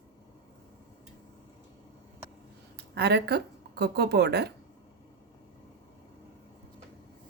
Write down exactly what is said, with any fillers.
அரை cup cocoa powder,